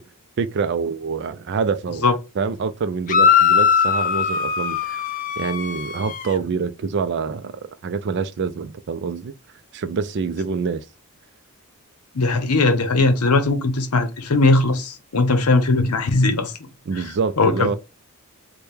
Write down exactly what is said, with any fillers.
فكره او هدف او بالظبط. فاهم اكتر من دلوقتي. دلوقتي الصراحه معظم الافلام يعني هابطه وبيركزوا على حاجات ملهاش لازمه، انت فاهم قصدي، عشان بس يجذبوا الناس. دي حقيقة دي حقيقة، انت دلوقتي ممكن تسمع الفيلم يخلص وانت مش فاهم الفيلم كان عايز ايه اصلا. بالظبط هو اللي كان هو